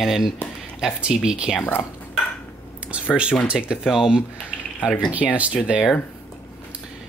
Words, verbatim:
Canon F T B camera. So first you want to take the film out of your canister there.